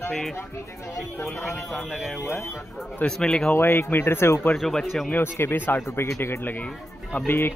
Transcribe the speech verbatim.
पे एक पोल का निशान लगाया हुआ है, तो इसमें लिखा हुआ है एक मीटर से ऊपर जो बच्चे होंगे उसके भी साठ रुपए की टिकट लगेगी। अभी एक